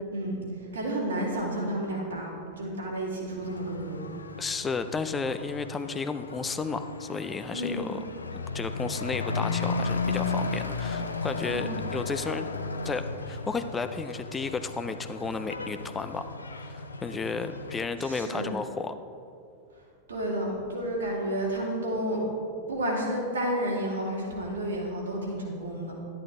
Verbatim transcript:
嗯，感觉很难想象他们俩搭，就是搭在一起出这么个歌。是，但是因为他们是一个母公司嘛，所以还是有这个公司内部搭桥还是比较方便的。我感觉 Rosé 虽然在，我感觉 BLACKPINK 是第一个闯美成功的美女团吧，感觉别人都没有她这么火。对的，就是感觉他们都不管是单人也好，还是团队也好，都挺成功的。